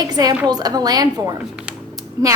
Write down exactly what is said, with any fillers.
Examples of a landform. Now,